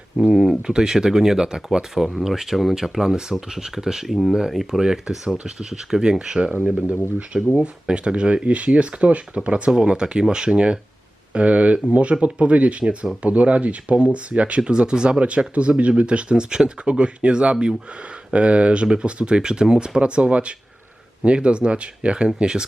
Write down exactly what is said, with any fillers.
Tutaj się tego nie da tak łatwo rozciągnąć, a plany są troszeczkę też inne i projekty są też troszeczkę większe, a nie będę mówił szczegółów. Także jeśli jest ktoś, kto pracował na takiej maszynie, może podpowiedzieć nieco, podoradzić, pomóc, jak się tu za to zabrać, jak to zrobić, żeby też ten sprzęt kogoś nie zabił, żeby po prostu tutaj przy tym móc pracować, niech da znać, ja chętnie się